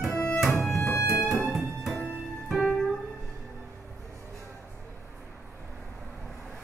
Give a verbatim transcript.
(no speech)